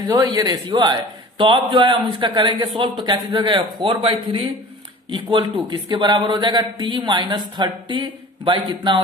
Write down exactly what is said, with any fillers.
जो ये रेशियो आए, तो अब जो है हम इसका करेंगे सोल्व, तो क्या चीज हो जाएगा, four by three equal to किसके बराबर हो जाएगा, टी माइनस थर्टी बाई कितना